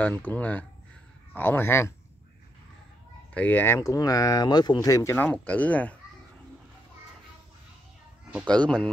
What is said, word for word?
Nên cũng ổn rồi ha. Thì em cũng mới phun thêm cho nó một cử một cử mình